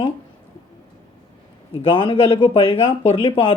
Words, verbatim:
గానుగలకు పైగా పొర్లి పారు